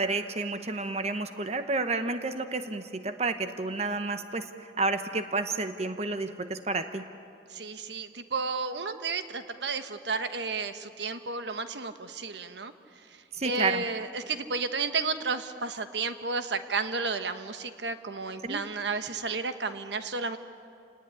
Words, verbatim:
derecha y mucha memoria muscular, pero realmente es lo que se necesita para que tú nada más, pues, ahora sí que pases el tiempo y lo disfrutes para ti. Sí, sí, tipo, uno debe tratar de disfrutar, eh, su tiempo lo máximo posible, ¿no? Sí, claro. Eh, es que, tipo, yo también tengo otros pasatiempos sacándolo de la música, como en Sí. plan, a veces salir a caminar solamente